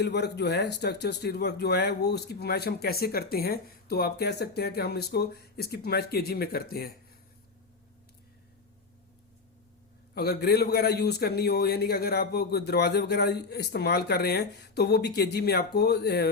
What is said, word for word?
Steel work जो है, structure steel work जो है वो उसकी पैमाइश हम कैसे करते हैं, तो आप कह सकते हैं कि हम इसको इसकी पैमाइश केजी में करते हैं। अगर ग्रिल वगैरह यूज करनी हो, यानी कि अगर आप कोई दरवाजे वगैरह इस्तेमाल कर रहे हैं तो वो भी केजी में आपको